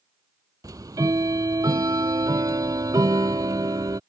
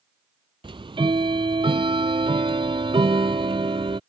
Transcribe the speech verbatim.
(no speech)